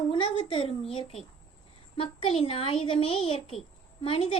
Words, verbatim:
உணவு தரும் இயற்கை. மக்களின் ஆயுதமே இயற்கை. மனித